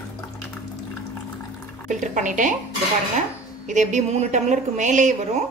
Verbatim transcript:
Filter பண்ணிட்டேன். இது பாருங்க, இது எப்படி மூணு டம்ளருக்கு மேலே வரும்.